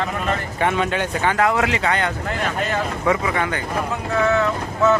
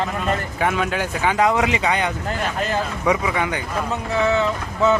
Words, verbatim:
कान मंडळाचं कांदा आवरली काय अजून भरपूर कांदा आहे मग